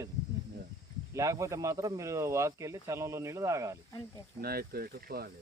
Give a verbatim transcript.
లేకపోతే మాత్రం మీరు వాక్కి వెళ్ళి చలంలో నీళ్ళు తాగాలి. నైట్ పాలు